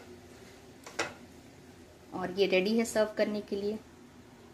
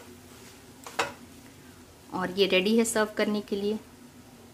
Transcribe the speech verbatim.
और ये रेडी है सर्व करने के लिए।